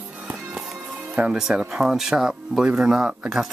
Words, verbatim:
Found this at a pawn shop. Believe it or not, I got